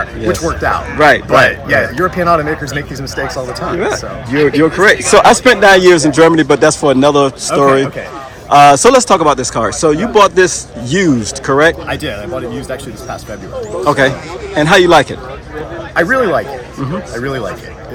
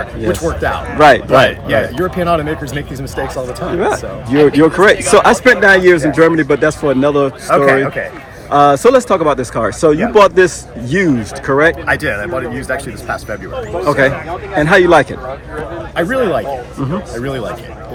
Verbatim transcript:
yes. which worked out. Right, right. But, yeah, right. European automakers make these mistakes all the time. You're, right. so. you're, you're correct. So I spent nine years yeah. in Germany, but that's for another story. Okay, okay. Uh, so let's talk about this car. So you yeah. bought this used, correct? I did. I bought it used actually this past February. Okay. So. And how you like it? I really like it. Mm-hmm. I really like it.